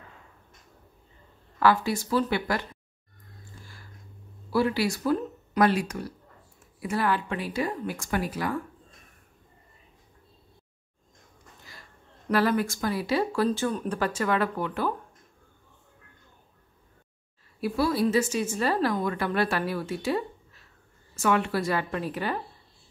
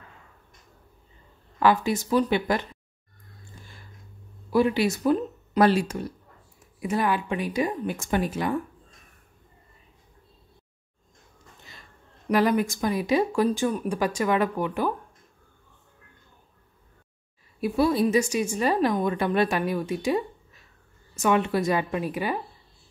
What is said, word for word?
Half tea spoon paper ஒரு teaspoon மல்லித்தூள் இதெல்லாம் ஆட் பண்ணிட்டு மிக்ஸ் பண்ணிக்கலாம். நல்லா மிக்ஸ் பண்ணிட்டு கொஞ்சம் இந்த பச்சை வாடை போட்டோம். இப்போ இந்த ஸ்டேஜில் நான் ஒரு டம்ளர் தண்ணி ஊற்றிட்டு சால்ட் கொஞ்சம் ஆட் பண்ணிக்கிறேன்.